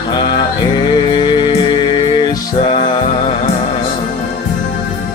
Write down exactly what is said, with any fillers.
Kaisa